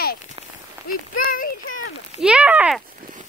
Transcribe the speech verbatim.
We buried him! Yeah!